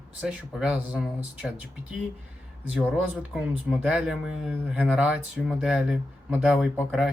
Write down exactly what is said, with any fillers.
все, що пов'язано з чат джі пі ті, з його розвитком, з моделями, генерацією моделі, моделей покращення.